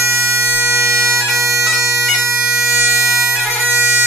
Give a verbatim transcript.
(no speech)